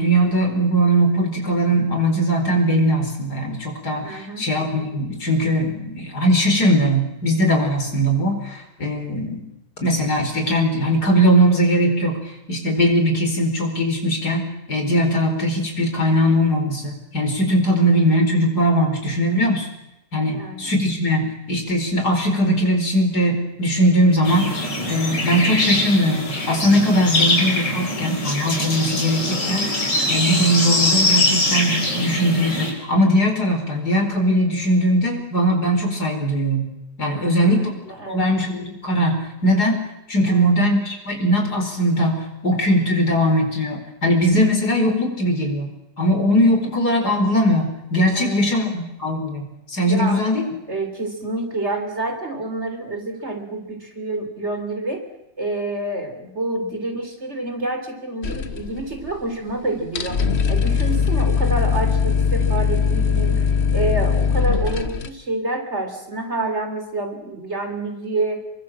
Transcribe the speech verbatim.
Dünyada uygulanan o politikaların amacı zaten belli aslında, yani çok da Hı hı. şey yapmıyorum. Çünkü hani şaşırmıyorum. Bizde de var aslında bu. Ee, Mesela işte kendi hani kabul olmamıza gerek yok. İşte belli bir kesim çok gelişmişken e, diğer tarafta hiçbir kaynağın olmaması. Yani sütün tadını bilmeyen çocuklar varmış, düşünebiliyor musun? Yani Evet. süt içmeyen. İşte şimdi Afrika'dakiler için de düşündüğüm zaman e, ben çok şaşırmıyorum. Aslında ne kadar zengin bir halkken, yani halk olması gerekirken e, bu durumda olmaları gerçekten düşündürücü. Ama diğer taraftan, diğer kabileyi düşündüğümde bana ben çok saygı duyuyorum. Yani özellikle bunların o vermiş olduğu karar. Neden? Çünkü Evet. modern yaşama inat aslında o kültürü devam ettiriyor. Hani bize mesela yokluk gibi geliyor. Ama onu yokluk olarak algılamıyor. Gerçek Evet. yaşam olarak algılıyor. Sence de Ya güzel değil mi? e, kesinlikle, yani zaten onların özellikle hani bu güçlü yön- yönleri ve e, bu direnişleri benim gerçekten ilgimi, ilgimi çekiyor, hoşuma da gidiyor. E, düşünsene, o kadar açlık, sefalet, ne bileyim, e, o kadar olumsuz şeyler karşısında hala mesela yani müziğe